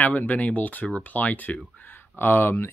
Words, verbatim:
haven't been able to reply to. Um,